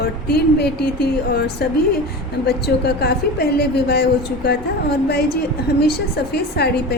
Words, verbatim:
और तीन बेटी थी और सभी बच्चों का काफ़ी पहले विवाह हो चुका था और बाई जी हमेशा सफ़ेद साड़ी